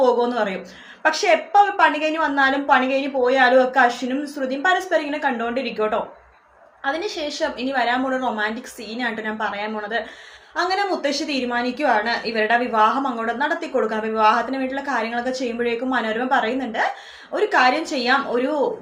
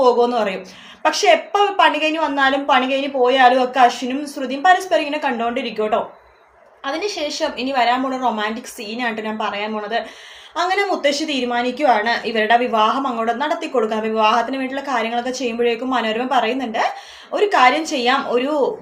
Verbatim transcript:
പോകുമെന്ന് പറയും. പക്ഷെ എപ്പോൾ പണി കഴിഞ്ഞ് വന്നാലും പണി കഴിഞ്ഞ് പോയാലും ഒക്കെ അശ്വിനും ശ്രുതിയും പരസ്പരം ഇങ്ങനെ കണ്ടുകൊണ്ടിരിക്കും കേട്ടോ. അതിനുശേഷം ഇനി വരാൻ പോണ റൊമാൻറ്റിക് സീനായിട്ട് ഞാൻ പറയാൻ പോണത്, അങ്ങനെ മുത്തശ്ശി തീരുമാനിക്കുവാണ് ഇവരുടെ വിവാഹം അങ്ങോട്ട് നടത്തി കൊടുക്കാം. വിവാഹത്തിന് വേണ്ടിയുള്ള കാര്യങ്ങളൊക്കെ ചെയ്യുമ്പോഴേക്കും മനോരമ പറയുന്നുണ്ട്, ഒരു കാര്യം ചെയ്യാം, ഒരു